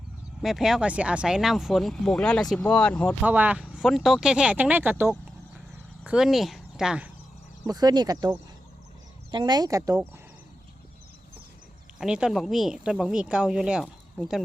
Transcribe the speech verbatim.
แม่แพ้วก็สิอาศัยน้ำฝนปลูกแล้วละสิบอนโหดเพราะว่าฝนตกแท้ๆจังได้กระตกคืนนี่จ้ะเมื่อคืนนี่กระตกจังได้กระตกอันนี้ต้นบักมี่ต้นบักมี่เก่าอยู่แล้วมีต้น